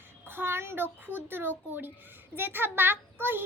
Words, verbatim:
খণ্ড ক্ষুদ্র করি, যেথা বাক্য